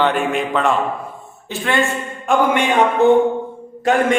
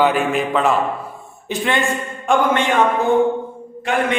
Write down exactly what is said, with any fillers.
बारे में पढ़ा। स्टूडेंट्स अब मैं आपको कल मैं